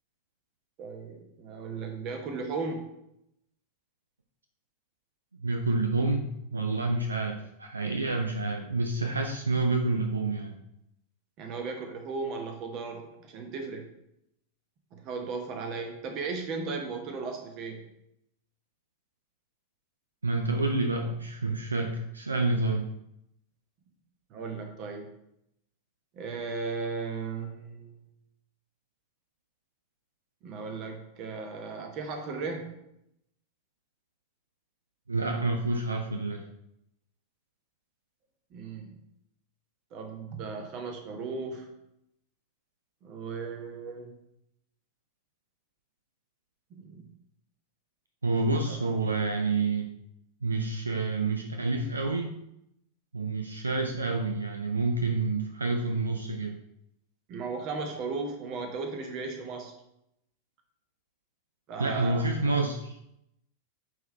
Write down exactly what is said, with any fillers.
طيب هقول لك بياكل لحوم. بياكل لحوم؟ والله مش عارف حقيقة، مش عارف، بس حاسس إن هو بياكل لحوم يعني. يعني هو بياكل لحوم ولا خضار عشان تفرق؟ هتحاول توفر عليا. طب بيعيش فين؟ طيب موطنه الأصلي فين؟ ما أنت قول لي بقى، مش مش فاكر، اسألني طيب. هقول لك طيب. أم... ما اقول لك آه، في حرف الر. لا، ما فيهوش حرف ال. مم. طب آه، خمس حروف و هو بص، طب هو يعني مش مش أليف قوي ومش شرس قوي، يعني ممكن في حاجة في النص كده. ما هو خمس حروف، وما انت قلت مش بيعيش في مصر. لا، هو في ف في مصر.